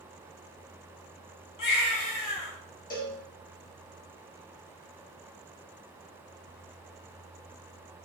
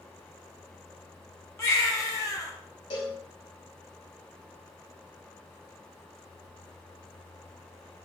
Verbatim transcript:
(no speech)